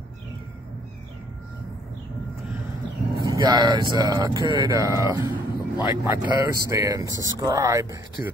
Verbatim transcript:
If you guys uh, could uh, like my post and subscribe to the